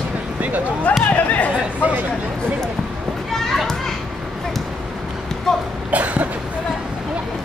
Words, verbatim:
那个就。